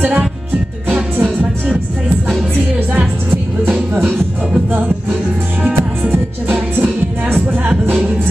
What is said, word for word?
Said I could keep the cocktails, martinis taste like tears. Asked to be believer, but with all the grief, he passed the picture back to me and asked what I believed.